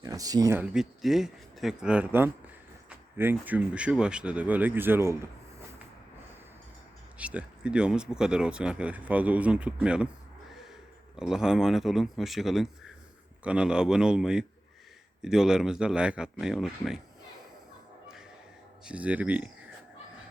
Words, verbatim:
Yani sinyal bitti. Tekrardan renk cümbüşü başladı. Böyle güzel oldu. İşte videomuz bu kadar olsun arkadaşlar. Fazla uzun tutmayalım. Allah'a emanet olun. Hoşça kalın. Kanala abone olmayı, videolarımızda like atmayı unutmayın. Sizleri bir